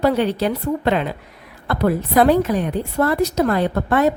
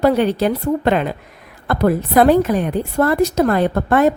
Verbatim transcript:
ഒപ്പം കഴിക്കാൻ സൂപ്പറാണ്. അപ്പോൾ സമയം കളയാതെ സ്വാദിഷ്ടമായ പപ്പായ